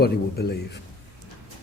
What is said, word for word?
Nobody will believe.